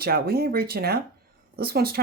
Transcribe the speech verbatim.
Child, we ain't reaching out. This one's trying